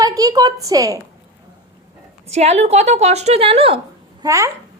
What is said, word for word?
কি করছে? শিয়ালুর কত কষ্ট জানো? হ্যাঁ